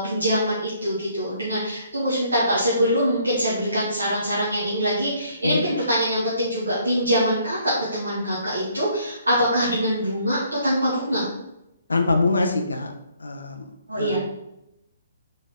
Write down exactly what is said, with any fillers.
Pinjaman itu gitu dengan tunggu sebentar Kak, sebelum mungkin saya berikan saran-saran yang ini lagi, ini mungkin Iya. pertanyaan yang penting juga. Pinjaman Kakak ke teman Kakak itu, apakah dengan bunga atau tanpa bunga? Tanpa bunga sih Kak, eee Oh iya. eee